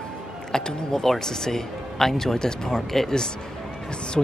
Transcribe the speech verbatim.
I don't know what words to say. I enjoyed this park. It is so